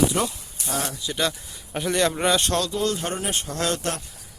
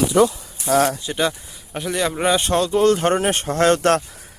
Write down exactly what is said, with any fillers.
সেটা আসলে আপনারা সকল ধরনের সহায়তা